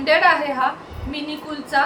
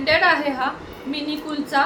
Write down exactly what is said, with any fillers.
आहे हा मिनी कूलचा